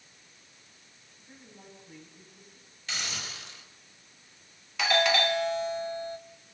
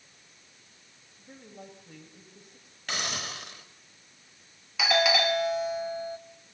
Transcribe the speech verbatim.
Very likely it was